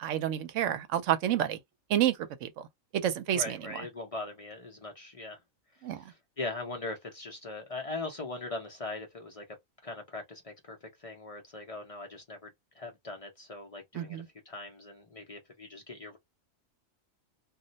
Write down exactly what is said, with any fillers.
I don't even care. I'll talk to anybody, any group of people. It doesn't faze me Right, right. anymore. It won't bother me a as much, yeah. Yeah. Yeah, I wonder if it's just a I I also wondered on the side if it was like a kinda practice makes perfect thing where it's like, "Oh, no, I just never have done it," so, like, doing it a Mhm. few times and maybe if if you just get your